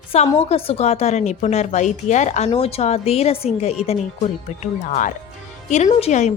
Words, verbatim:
சமூக சுகாதார நிபுணர் வைத்தியர் அனோஜா தீரசிங்க இதனை குறிப்பிட்டுள்ளார். இருநூற்றி